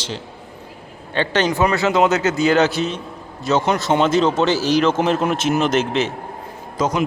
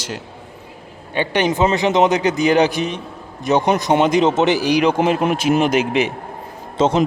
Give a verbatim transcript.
একটা ইনফরমেশন তোমাদেরকে দিয়ে রাখি, যখন সমাধির ওপরে এই রকমের কোনো চিহ্ন দেখবে তখন